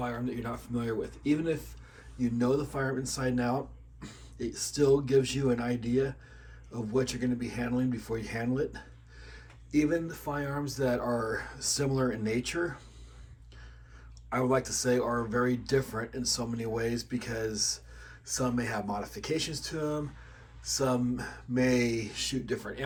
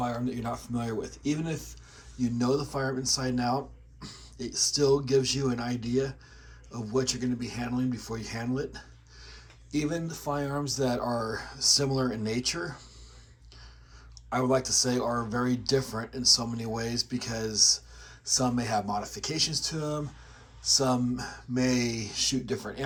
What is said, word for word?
firearm that you're not familiar with. Even if you know the firearm inside and out, it still gives you an idea of what you're going to be handling before you handle it. Even the firearms that are similar in nature, I would like to say, are very different in so many ways, because some may have modifications to them, some may shoot different